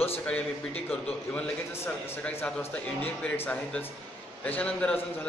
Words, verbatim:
रोज सकाळी आम्ही पीटी करतो. इव्हन लगेचच सकाळी सात वाजता इंडियन पिरियड्स आहेतच. त्याच्यानंतर अजून झालं